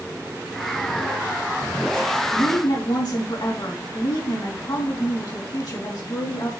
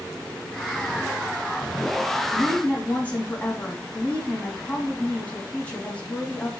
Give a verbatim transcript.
Leave him once and forever. Leave him and come with me to a future that is worthy of